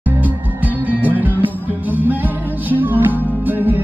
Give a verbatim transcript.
(no speech)